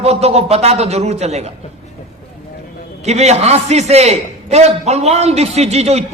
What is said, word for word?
दोस्तों को पता तो जरूर चलेगा कि भाई हांसी से एक बलवान दीक्षित जी जो